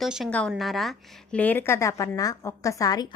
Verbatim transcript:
సంతోషంగా ఉన్నారా? లేరు కదా అపర్ణ. ఒక్కసారి